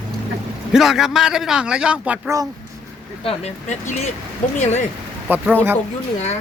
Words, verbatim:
พี่น้องครับมาได้พี่น้องระยองปลอดโปร่งเออเป็นอีลีบ่มีเลยปลอดโปร่งครับตกยุ่นเหนือ